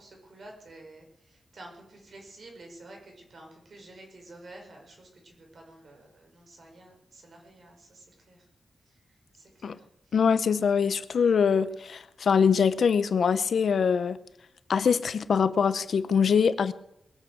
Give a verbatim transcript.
Ce coup-là, tu es, t'es un peu plus flexible et c'est vrai que tu peux un peu plus gérer tes horaires, chose que tu peux pas dans le, dans le salariat, salariat, ça c'est clair. C'est clair. Ouais, c'est ça. Et surtout, euh, enfin, les directeurs, ils sont assez, euh, assez stricts par rapport à tout ce qui est congé.